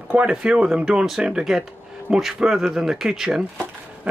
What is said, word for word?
Quite a few of them don't seem to get much further than the kitchen.